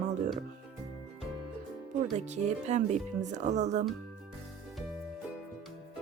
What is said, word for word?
alıyorum. Buradaki pembe ipimizi alalım.